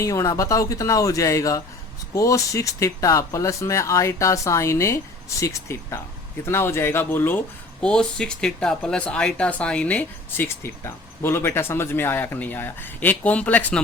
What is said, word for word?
नहीं होना। बताओ कितना हो जाएगा, कोस सिक्स थीटा प्लस में आईटा साइन सिक्स थीटा, कितना हो जाएगा बोलो, कोस six theta plus आईटा sine six theta. बोलो बेटा समझ में आया कि नहीं आया। एक कॉम्प्लेक्स नंबर